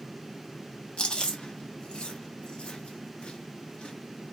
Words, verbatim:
(no speech)